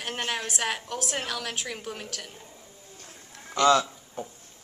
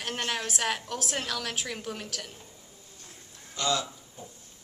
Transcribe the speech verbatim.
And then I was at Olson Elementary in Bloomington. Uh,